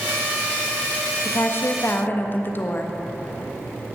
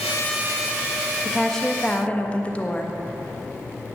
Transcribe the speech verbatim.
The cashier bowed and opened the door.